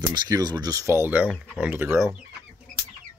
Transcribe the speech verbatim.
the mosquitoes would just fall down onto the ground.